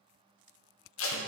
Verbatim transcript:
(no speech)